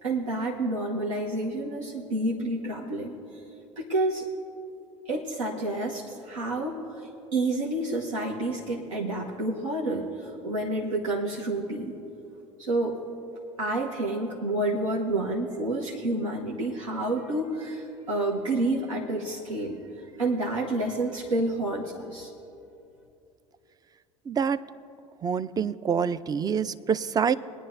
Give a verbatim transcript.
And that normalization is deeply troubling because it suggests how easily societies can adapt to horror when it becomes routine. So I think World War One forced humanity how to uh, grieve at a scale, and that lesson still haunts us. That haunting quality is precise,